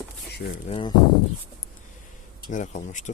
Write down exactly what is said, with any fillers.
Şöyle. Nereye kalmıştık?